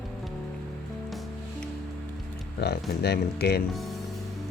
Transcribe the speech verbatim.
Rồi mình đây mình kèn